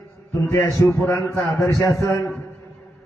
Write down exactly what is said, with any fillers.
तुमच्या शिवपुराणचा आदर्श असन